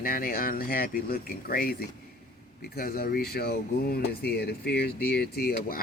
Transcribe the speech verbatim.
Now they unhappy, looking crazy because Orisha Ogun is here. The fierce deity of